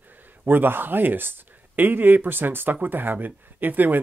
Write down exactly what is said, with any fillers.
were the highest. eighty-eight percent stuck with the habit if they went